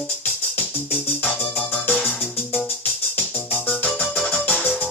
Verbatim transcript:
(no speech)